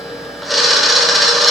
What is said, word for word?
(no speech)